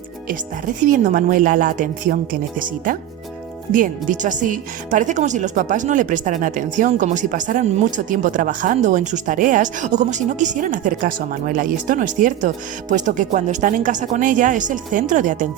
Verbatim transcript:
¿Está recibiendo Manuela la atención que necesita? Bien, dicho así, parece como si los papás no le prestaran atención, como si pasaran mucho tiempo trabajando o en sus tareas, o como si no quisieran hacer caso a Manuela, y esto no es cierto, puesto que cuando están en casa con ella es el centro de atención